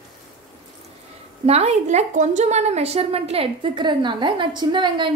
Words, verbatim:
நான் இதில் கொஞ்சமான மெஷர்மெண்ட்டில் எடுத்துக்கிறதுனால நான் சின்ன வெங்காயம்